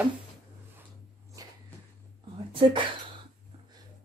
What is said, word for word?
Artık